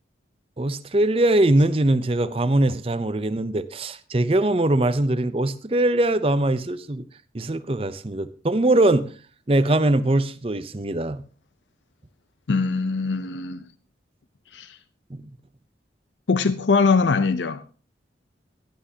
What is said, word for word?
오스트레일리아에 있는지는 제가 과문해서 잘 모르겠는데 제 경험으로 말씀드리니까 오스트레일리아에도 아마 있을 수 있을 것 같습니다. 동물원에 가면은 볼 수도 있습니다. 음, 혹시 코알라는 아니죠?